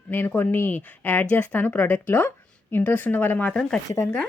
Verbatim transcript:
నేను కొన్ని యాడ్ చేస్తాను ప్రోడక్ట్లో. ఇంట్రెస్ట్ ఉన్న వాళ్ళు మాత్రం ఖచ్చితంగా